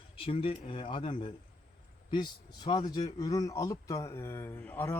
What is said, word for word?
Şimdi e, Adem Bey, biz sadece ürün alıp da e, ara